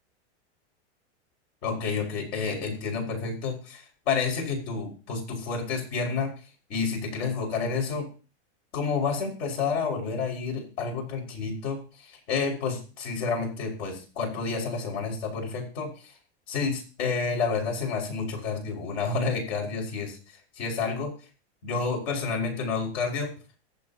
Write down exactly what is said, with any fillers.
Ok, ok, eh, entiendo perfecto. Parece que tu, pues, tu fuerte es pierna y si te quieres enfocar en eso, como vas a empezar a volver a ir algo tranquilito, eh, pues sinceramente, pues cuatro días a la semana está perfecto. Sí, eh, la verdad se me hace mucho cardio, una hora de cardio si es, si es algo. Yo personalmente no hago cardio,